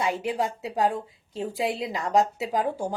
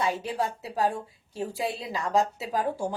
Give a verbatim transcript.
সাইডে বাঁধতে পারো, কেউ চাইলে না বাঁধতে পারো, তোমার